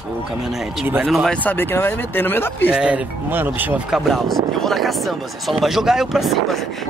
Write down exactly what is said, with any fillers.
O caminhonete. Ele, Mas ele não vai saber que ele vai meter no meio da pista. É, ele, mano, o bicho vai ficar bravo. Assim. Eu vou na caçamba, assim. Só não vai jogar eu pra cima, assim.